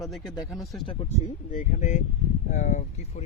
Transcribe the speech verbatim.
আপনাদেরকে দেখানোর চেষ্টা করছি যে এখানে কি